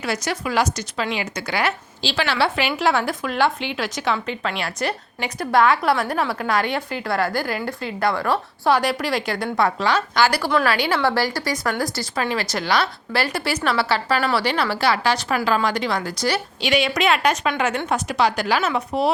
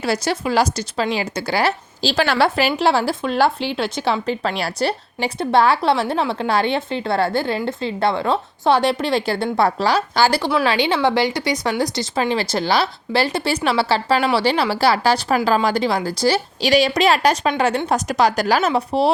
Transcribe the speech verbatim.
வச்சு ஃபுல்லாக ஸ்டிச் பண்ணி எடுத்துக்கிறேன். இப்போ நம்ம ஃப்ரண்ட்டில் வந்து ஃபுல்லாக ஃப்ளீட் வச்சு கம்ப்ளீட் பண்ணியாச்சு. நெக்ஸ்ட்டு பேக்கில் வந்து நமக்கு நிறைய ஃப்ளீட் வராது, ரெண்டு ஃப்ளீட் தான் வரும். ஸோ அதை எப்படி வைக்கிறதுன்னு பார்க்கலாம். அதுக்கு முன்னாடி நம்ம பெல்ட் பீஸ் வந்து ஸ்டிச் பண்ணி வச்சிடலாம். பெல்ட் பீஸ் நம்ம கட் பண்ணும் போதே நமக்கு அட்டாச் பண்ணுற மாதிரி வந்துச்சு. இதை எப்படி அட்டாச் பண்ணுறதுன்னு ஃபஸ்ட்டு பார்த்துடலாம். நம்ம ஃபோர்